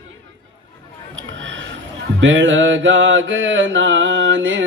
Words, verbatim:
ಬೆಳಗಾಗ ನಾನೇ